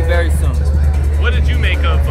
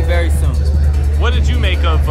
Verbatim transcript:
Very soon. What did you make of